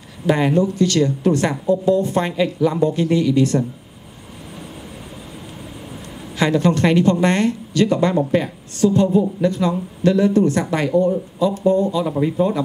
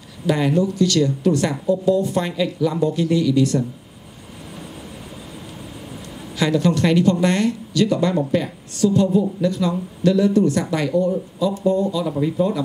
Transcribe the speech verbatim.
ដែលនោះគឺជាទូរស័ព្ទ Oppo Find X Lamborghini Edition ហើយនៅក្នុងថ្ងៃនេះផងដែរយើងក៏បានបំពាក់ Super Book នៅក្នុងនៅលើទូរស័ព្ទដៃ Oppo A สิบแปด Pro